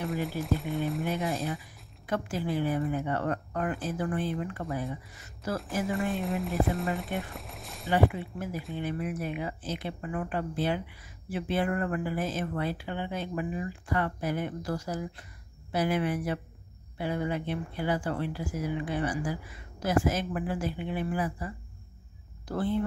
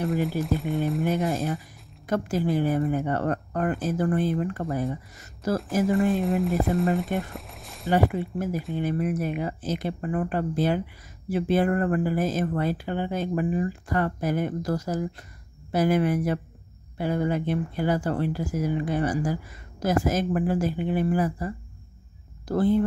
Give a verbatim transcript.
Ability देखने के लिए मिलेगा या कब देखने के लिए मिलेगा, और, और ये दोनों ही इवेंट कब आएगा। तो ये दोनों ही इवेंट दिसंबर के लास्ट वीक में देखने के लिए मिल जाएगा। एक है पनोटा बियर, जो बियर वाला बंडल है, ये वाइट कलर का एक बंडल था पहले दो साल पहले मैं जब पहले वाला गेम खेला था विंटर सीजन के अंदर, तो ऐसा एक बंडल देखने के लिए मिला था। तो वही